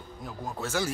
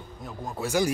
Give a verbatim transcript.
em alguma coisa ali.